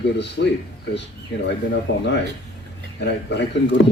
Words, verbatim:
go to sleep because, you know, I'd been up all night, and I, but I couldn't go to